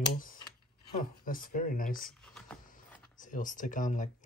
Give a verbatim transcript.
Oh, that's very nice. So it'll stick on like